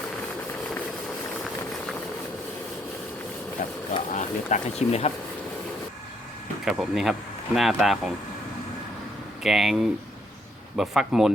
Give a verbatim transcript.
ครับก็อ่าเดี๋ยวตักให้ชิมเลยครับครับผมนี่ครับหน้าตาของแกงบะฟักมน